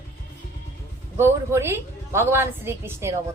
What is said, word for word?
গৌর হরি ভগবান শ্রীকৃষ্ণের অবতার।